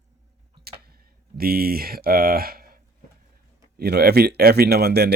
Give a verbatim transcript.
the uh, you know every every now and then